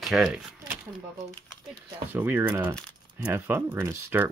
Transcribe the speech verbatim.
Okay. Some bubbles. Good job. So we are going to have fun. We're going to start